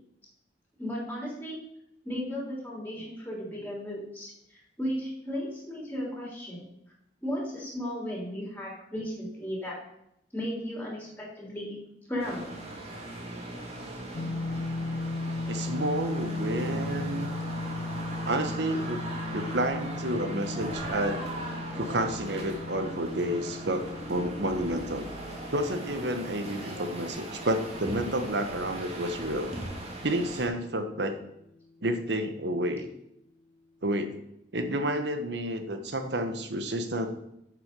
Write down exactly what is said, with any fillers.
But honestly, they build the foundation for the bigger moves. Which leads me to a question. What's a small win you had recently that made you unexpectedly proud? A small win. Honestly, re- replying to a message I procrastinated on for days felt mo- monumental. It wasn't even a difficult message, but the mental block around it was real. Hitting send felt like lifting a weight. a weight. It reminded me that sometimes resistance